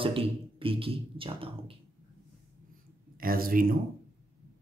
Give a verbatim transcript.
Velocity p की ज़्यादा होगी। As we know